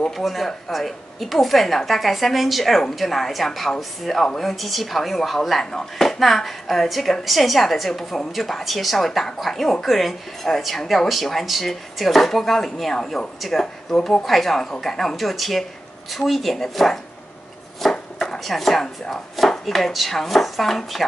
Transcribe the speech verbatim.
萝卜呢，呃，一部分呢，大概三分之二，我们就拿来这样刨丝哦。我用机器刨，因为我好懒哦。那呃，这个剩下的这个部分，我们就把它切稍微大块，因为我个人呃强调，我喜欢吃这个萝卜糕里面哦有这个萝卜块状的口感。那我们就切粗一点的段，好像这样子啊、哦，一个长方条。